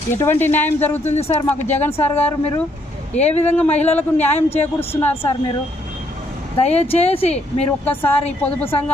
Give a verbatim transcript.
ఎటువంటి న్యాయం జరుగుతుంది సార్ మాకు? జగన్ సార్ గారు మీరు ఏ విధంగా మహిళలకు న్యాయం చేకూరుస్తున్నారు సార్? మీరు దయచేసి మీరు ఒక్కసారి పొదుపు సంఘం